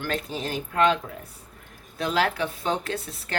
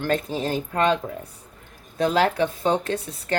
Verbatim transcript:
making any progress. The lack of focus is